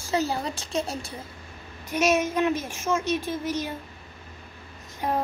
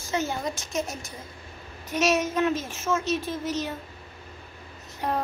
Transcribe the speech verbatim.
So yeah, let's get into it. Today is going to be a short YouTube video. So